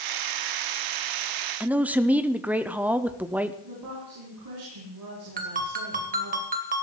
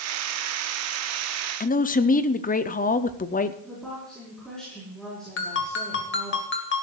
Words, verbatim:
And those who meet in the great hall with the white The box in question was, as I say, of